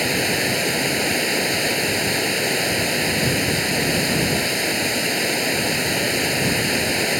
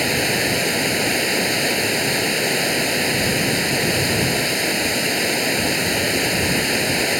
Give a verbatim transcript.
(no speech)